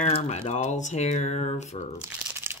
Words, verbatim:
my doll's hair, for